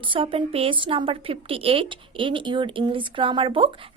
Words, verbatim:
Open page number fifty-eight in your English grammar book.